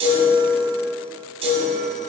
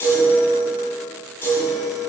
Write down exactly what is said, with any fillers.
(no speech)